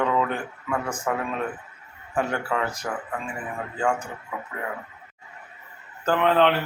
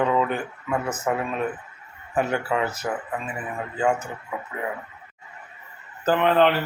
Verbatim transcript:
Road, നല്ല സ്ഥലങ്ങൾ, നല്ല കാഴ്ച, അങ്ങനെ ഞങ്ങൾ യാത്ര പുറപ്പെടുകയാണ്. തമിഴ്നാടിൻ്റെ